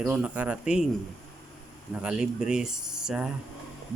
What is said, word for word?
pero nakarating, nakalibre sa